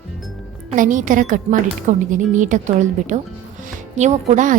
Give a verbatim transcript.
ನಾನು ಈ ಥರ ಕಟ್ ಮಾಡಿ ಇಟ್ಕೊಂಡಿದ್ದೀನಿ, ನೀಟಾಗಿ ತೊಳೆದ್ಬಿಟ್ಟು. ನೀವು ಕೂಡ